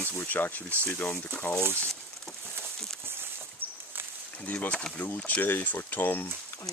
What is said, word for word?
which actually sit on the cows. Det was the blue jay for Tom.